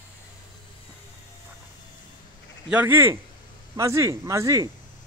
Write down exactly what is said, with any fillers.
Γιώργη, μαζί, μαζί.